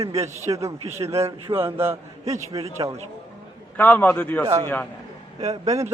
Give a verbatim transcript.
Yetiştirdiğim kişiler şu anda hiçbiri çalışmıyor. Kalmadı diyorsun yani. yani. Benim